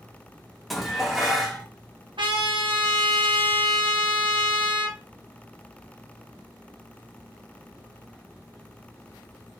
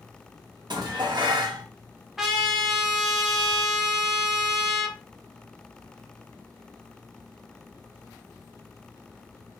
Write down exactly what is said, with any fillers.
(no speech)